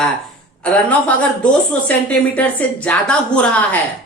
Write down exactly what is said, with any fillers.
run of अगर दो सौ सेंटीमीटर से ज्यादा हो रहा है